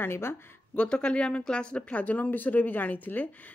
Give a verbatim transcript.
जानिबा गतकाली आम क्लास रे फ्लाजोलम विषय भी जानी थिले